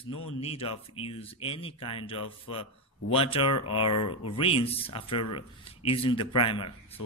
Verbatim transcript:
no need of use any kind of uh, water or rinse after using the primer. So